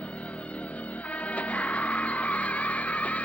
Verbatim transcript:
(no speech)